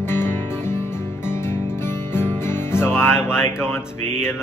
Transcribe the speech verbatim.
So I like going to be in the